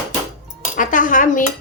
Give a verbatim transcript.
आता हा मी